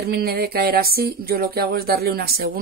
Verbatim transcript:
termine de caer así, yo lo que hago es darle una segunda